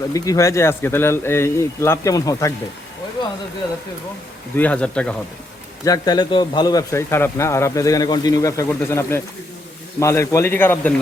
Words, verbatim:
বিক্রি হয়ে যায় আজকে, তাহলে লাভ কেমন থাকবে? দুই হাজার টাকা হবে। যাক, তাহলে তো ভালো ব্যবসায়ী, খারাপ না। আর আপনি যেখানে কন্টিনিউ ব্যবসা করতেছেন, আপনি মালের কোয়ালিটি খারাপ দেন না।